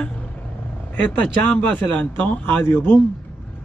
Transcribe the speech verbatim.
Esta chamba se lanzó a Audioboom